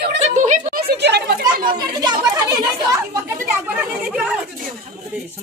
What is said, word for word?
तू ही